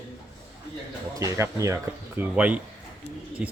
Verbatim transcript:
โอเคครับนี่แหละครับคือไว้ที่